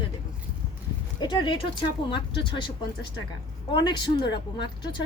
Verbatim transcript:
এটা রেট হচ্ছে আপু মাত্র ছয়শো পঞ্চাশ টাকা। অনেক সুন্দর আপু, মাত্র